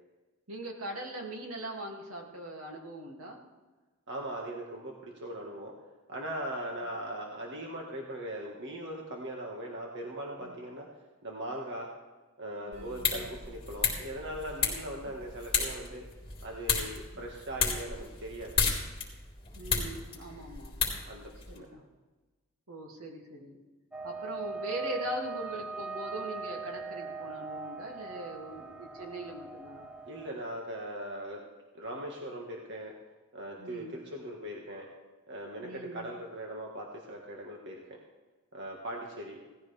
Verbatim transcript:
நீங்க கடல்ல மீனெல்லாம் வாங்கி சாப்பிட்ட அனுபவம் உண்டா? ஆமா. அது எனக்கு ரொம்ப பிடிச்ச ஒரு அனுபவம். ஆனா, ம். நான் அதிகமா ட்ரை பண்ணது கிடையாது. மீன் வந்து கம்மியா தான் வாங்குவேன். நான் பெரும்பாலும் ம். பார்த்தீங்கன்னா, இந்த மாங்கா, அ அதுபோக தர்பூசணி பழம். எதனாலனா மீன்ல வந்து அங்க சில டைம் வந்து அது ஃப்ரெஷ்ஷா இல்லையா நமக்கு தெரியாது. ம். ஆமாமா. அந்த பிரச்சனை. சரிதான். ஓ! சரி, சரி. அப்புறம் வேற ஏதாவது ஊர்களுக்கு போம்போதும் நீங்க கடற்கரைக்கு போன அனுபவம் உண்டா? இல்ல ஒரு சென்னையில மட்டும் தானா? இல்ல நான் க ராமேஸ்வரம் போயிருக்கேன். அ தி ம். திருச்செந்தூர் போயிருக்கேன். அ மெனக்கெட்டு ம். கடல் இருக்கிற இடமா பார்த்து சில க இடங்கள் போயிருக்கேன். அ பாண்டிச்சேரி.